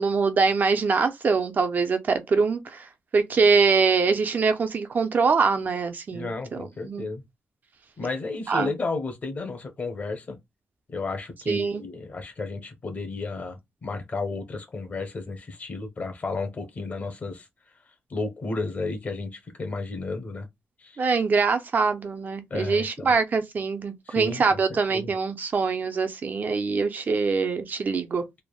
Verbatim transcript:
mudar a imaginação, talvez até por um. Porque a gente não ia conseguir controlar, né? Assim, Não, com então. certeza. Mas é isso, Ah, legal, gostei da nossa conversa. Eu acho sim. que acho que a gente poderia marcar outras conversas nesse estilo para falar um pouquinho das nossas loucuras aí que a gente fica imaginando, né? É engraçado, né? A É, gente então. marca assim. Quem Sim, com sabe eu também certeza. tenho uns sonhos assim, aí eu te, te ligo.